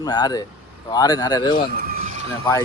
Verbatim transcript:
આરે તો આરે ને હારે રહેવાનું અને ભાઈ